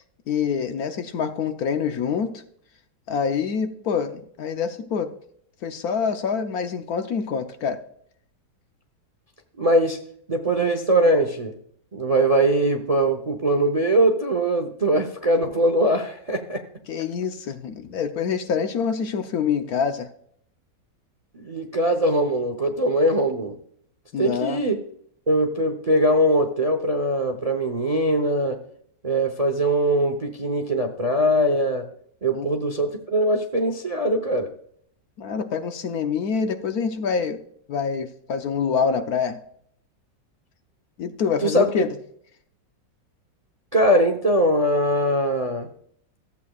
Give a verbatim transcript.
E nessa a gente marcou um treino junto. Aí, pô, aí dessa, pô, foi só, só mais encontro e encontro, cara. Mas depois do restaurante, vai, vai para o plano B ou tu, tu vai ficar no plano A? Que isso? É, depois do restaurante vamos assistir um filminho em casa. Em casa, Rômulo, com a tua mãe, Rômulo. Tu tem Não. que eh, pe- pegar um hotel pra, pra menina, eh, fazer um piquenique na praia. E o pôr do sol tem que ser um negócio diferenciado, cara. Nada, pega um cineminha e depois a gente vai, vai fazer um luau na praia. E tu, vai Tu fazer o sabe quê? que, cara, então, a,